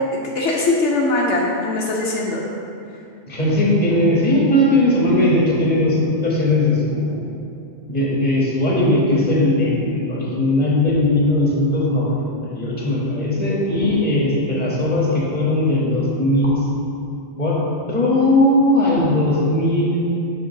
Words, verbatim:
Hellsing tiene un manga, me estás diciendo. Hellsing tiene, sí, pues ya tiene su manga y de hecho tiene dos versiones de su, de, de su anime, que es el, el original del mil novecientos noventa y ocho, me parece, y este, las ovas que fueron del dos mil cuatro al dos mil